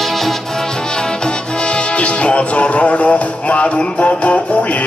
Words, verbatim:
Ismozorono marun bobo uye